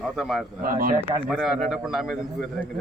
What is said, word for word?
అవతల మాట్లాడుతున్నారు మరి అన్నప్పుడు నా మీద ఎందుకు వ్యతిరేకంగా